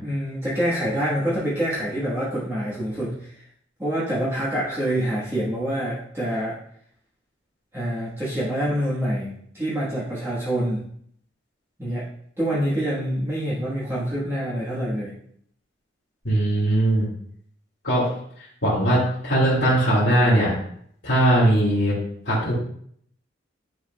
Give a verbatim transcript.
อืมจะแก้ไขได้มันก็จะไปแก้ไขที่แบบว่ากฎหมายสูงสุดเพราะว่าแต่ละพรรคอะเคยหาเสียงมาว่าจะอ่าจะเขียนรัฐธรรมนูญใหม่ที่มาจากประชาชนอย่างเงี้ยทุกวันนี้ก็ยังไม่เห็นว่ามีความคืบหน้าอะไรเท่าไหร่เลยอืมก็หวังว่าถ้าเลือกตั้งคราวหน้าเนี่ยถ้ามีพรรค